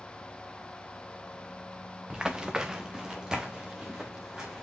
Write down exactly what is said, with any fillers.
(no speech)